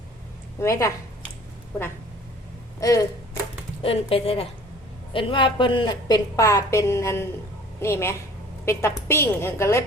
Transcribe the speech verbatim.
เห็นไหมจ้ะคุณน่ะเออเอิ้นไปได้ล่ะเอิ้นว่าเป็นเป็นปลาเป็นอันนี่ไหมเป็นตับปิ้งก็เลย